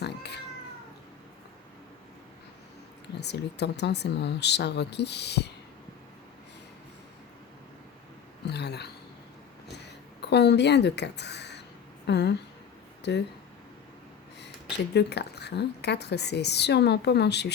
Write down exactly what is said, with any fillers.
cinq. Là, celui que tu entends, c'est mon chat Rocky. Voilà. Combien de quatre? un, deux, j'ai deux quatre. Hein. quatre, c'est sûrement pas mon chiffre.